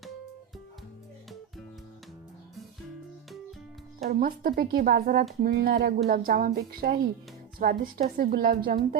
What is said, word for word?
तर मस्तपैकी बाजारात मिळणाऱ्या गुलाबजामांपेक्षाही स्वादिष्ट असे गुलाबजाम